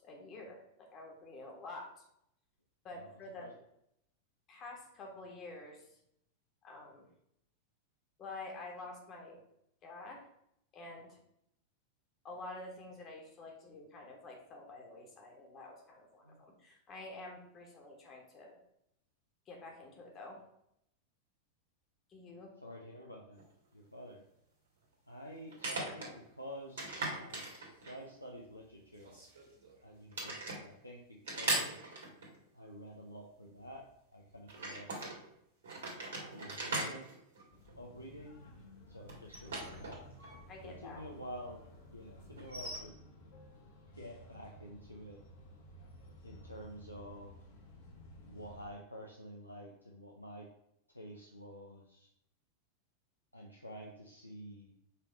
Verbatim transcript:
a year, like I would read it a lot. But for the past couple of years, um, well, I, I lost my dad, and a lot of the things that I used to like to do kind of like fell by the wayside, and that was kind of one of them. I am recently trying to get back into it though. Do you? Sorry to hear about that, your father. I, because I studied literature, I've been I think because I read a lot for that, I kind of read about reading, so just I get it that. It took me a while, you know, it took me a while to get back into it in terms of what I personally liked and what my taste was, and trying to see